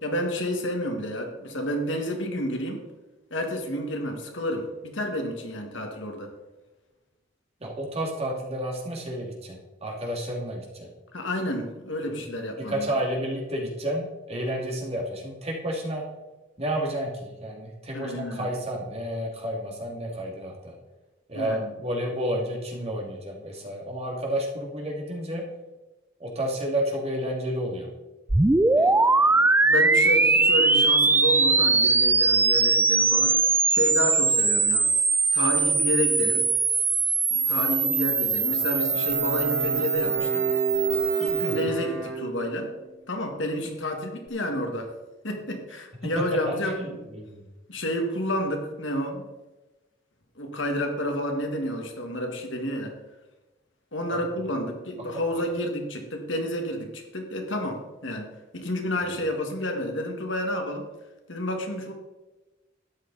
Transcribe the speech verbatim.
Ya ben şeyi sevmiyorum bile ya. Mesela ben denize bir gün gireyim. Ertesi gün girmem. Sıkılırım. Biter benim için yani tatil orada. Ya o tarz tatiller aslında şeyle gideceksin. Arkadaşlarınla gideceksin. Ha, aynen öyle bir şeyler yapmam Birkaç lazım. aile birlikte gideceksin. Eğlencesini de yapacaksın. Şimdi tek başına ne yapacaksın ki? Yani tek başına Hmm. kaysan ne, kaymasan ne kaydırakta. Yani Hmm. voleybol oynayacak, kimle oynayacak vesaire. Ama arkadaş grubuyla gidince o tarz şeyler çok eğlenceli oluyor. Ben bir şey hiç öyle bir şansımız olmadı da hani birileriyle hani bir yerlere gidelim falan. Şeyi daha çok seviyorum ya. Tarihi bir yere gidelim. Tarihi bir yer gezelim. Mesela biz şey balayını Fethiye'de yapmıştık. İlk gün denize gittik Tuğba'yla. Tamam benim için tatil bitti yani orada. Yapacağımız yap. Şeyi kullandık. Ne o? O kaydıraklara falan ne deniyor işte onlara bir şey deniyor ya. Onları kullandık. Gi- Havuza girdik çıktık. Denize girdik çıktık. E tamam yani. İkinci gün aynı şey yapasım gelmedi. Dedim Tuğba'ya ne yapalım? Dedim bak şimdi şu